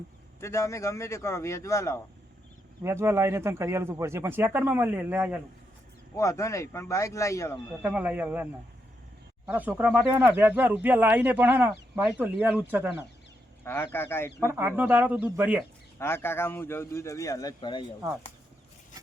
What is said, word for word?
તો તમે ગમે તે કરો વેચવા લાવો વેચવા લાવીને તને કરી આલું તું પડશે પણ સેકન્ડમાં મળી લે આલું વાંધો નહીં પણ બાઇક લાવી આલો સેકન્ડમાં લાવી આલો ને મારા છોકરા માટે ને વેચવા રૂપિયા લાવીને પણ ને બાઇક તો લઈ આલું જ છે તને હા કાકા પણ આજનો દાડો તો દૂધ ભરીએ હા કાકા હું જઉં દૂધ હવે હાલ જ ભરાઈ આવું હા